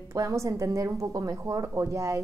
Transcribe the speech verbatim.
podamos entender un poco mejor o ya